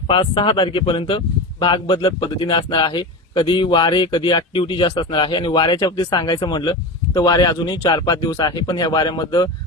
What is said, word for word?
पाच सहा तारखेपर्यंत भाग बदलत पद्धतीने असणार आहे. कधी वारे कधी ऍक्टिव्हिटी जास्त असणार आहे. आणि वाऱ्याच्या बाबतीत सांगायचं म्हटलं तर वारे अजूनही चार पाच दिवस आहे, पण ह्या वाऱ्यामध्ये